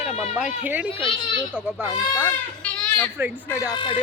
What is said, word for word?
ನಮ್ಮಮ್ಮ ಹೇಳಿ ಕಳಿಸಿದ್ರು ತಗೋಬಾ ಅಂತ. ನಮ್ಮ ಫ್ರೆಂಡ್ಸ್ ನೋಡಿ ಆ ಕಡೆ